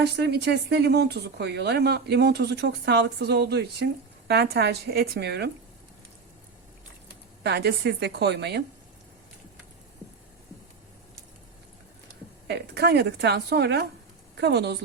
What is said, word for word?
Arkadaşlarım içerisine limon tuzu koyuyorlar ama limon tuzu çok sağlıksız olduğu için ben tercih etmiyorum. Bence siz de koymayın. Evet, kaynadıktan sonra kavanozlu